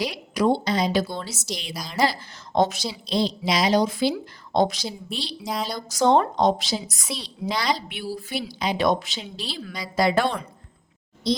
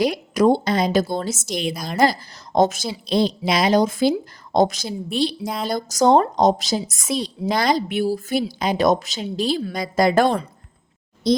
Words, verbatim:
True antagonist ഏതാണ്? Option A നാലോർഫിൻ, option B നാലോക്സോൺ, option C നാൽബ്യൂഫിൻ and option D methadone. ഈ